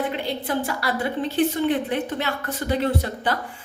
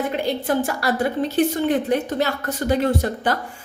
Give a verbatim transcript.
माझ्याकडे एक चमचा अद्रक मी खिसून घेतले, तुम्ही अख्खं सुद्धा घेऊ शकता.